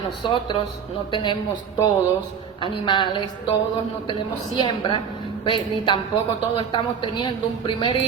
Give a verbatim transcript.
Nosotros no tenemos todos animales, todos no tenemos siembra, ni tampoco todos estamos teniendo un primer hijo.